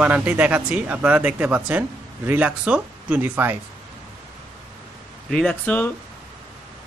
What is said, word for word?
বানানটি দেখাচ্ছি, আপনারা দেখতে পাচ্ছেন রিল্যাক্সো টোয়েন্টি ফাইভ। রিল্যাক্সো